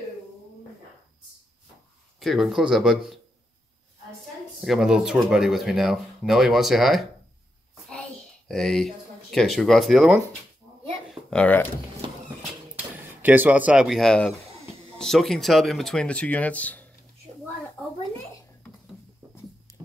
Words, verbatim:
Okay, go and close that, bud. I got my little tour buddy with me now. Noah, you want to say hi? Hey. Hey. Okay, should we go out to the other one? Yep. All right. Okay, so outside we have soaking tub in between the two units. Should we want to open it?